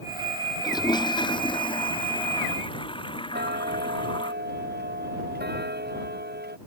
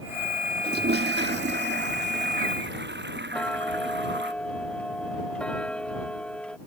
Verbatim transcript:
(no speech)